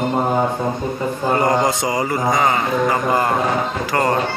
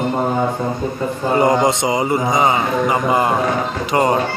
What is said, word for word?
รปสรุ่นห้านำมาทอด